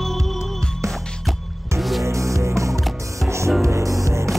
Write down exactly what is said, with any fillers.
(no speech)